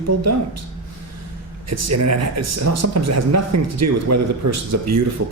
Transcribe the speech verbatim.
people don't. It's, and it's, sometimes it has nothing to do with whether the person's a beautiful